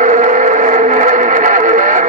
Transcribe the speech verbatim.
(no speech)